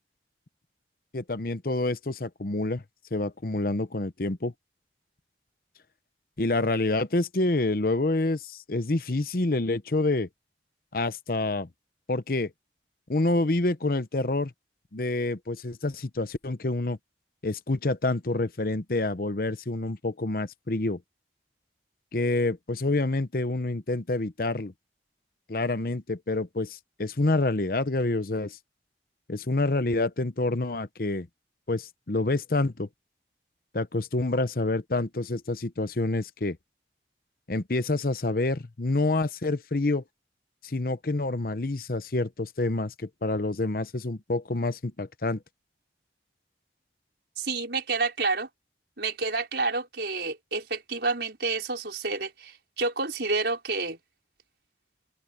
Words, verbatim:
que también todo esto se acumula, se va acumulando con el tiempo. Y la realidad es que luego es, es difícil el hecho de hasta, porque uno vive con el terror de pues esta situación que uno escucha tanto referente a volverse uno un poco más frío, que pues obviamente uno intenta evitarlo, claramente, pero pues es una realidad, Gaby, o sea, es, es una realidad en torno a que pues lo ves tanto, te acostumbras a ver tantos estas situaciones que empiezas a saber no hacer frío, sino que normaliza ciertos temas que para los demás es un poco más impactante. Sí, me queda claro, me queda claro que efectivamente eso sucede. Yo considero que